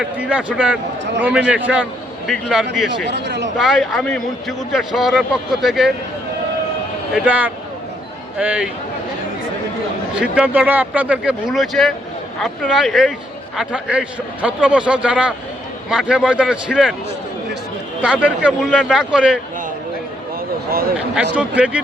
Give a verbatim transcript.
তিন আসনের nomination declare দিয়েছে। তাই আমি মুন্সিগঞ্জ শহরের পক্ষ থেকে এটার এই সিদ্ধান্তটা আপনাদেরকে ভুল হয়েছে। আপনারা এই আঠা এই সতেরো বছর যারা মাঠে ময়দানে ছিলেন তাদেরকে মূল্যায়ন না করে একজন